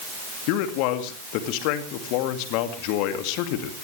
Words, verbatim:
Here it was that the strength of Florence Mountjoy asserted it.